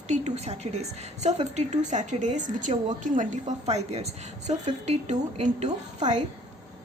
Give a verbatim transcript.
fifty-two Saturdays. So fifty-two Saturdays which you're working only for five years. So fifty-two into five